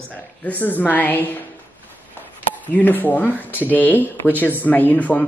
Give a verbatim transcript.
This is my uniform today, which is my uniform